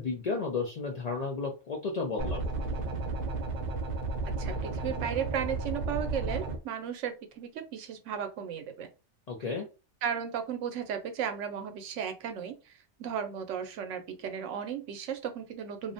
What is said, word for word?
বিজ্ঞান ও দর্শনের ধারণাগুলো কতটা বদলাবে? আচ্ছা, পৃথিবীর বাইরে প্রাণের চিহ্ন পাওয়া গেলে মানুষ আর পৃথিবীকে বিশেষ ভাবা কমিয়ে দেবে। ওকে। কারণ তখন বোঝা যাবে যে আমরা মহাবিশ্বে একা নই। ধর্ম, দর্শন আর বিজ্ঞানের অনেক বিশ্বাস তখন কিন্তু নতুন